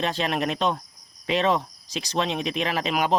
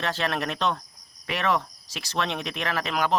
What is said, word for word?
Tira siya ng ganito. Pero six one yung ititira natin mga boss.